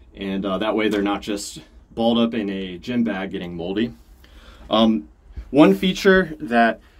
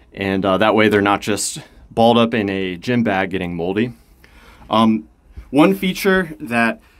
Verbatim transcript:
And uh, that way they're not just balled up in a gym bag getting moldy. Um, one feature that